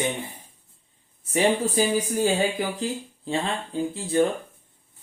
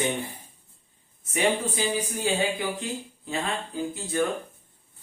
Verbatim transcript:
Same है। Same to same इसलिए है क्योंकि यहाँ इनकी जरूरत